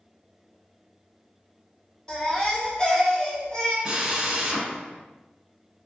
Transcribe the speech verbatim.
(no speech)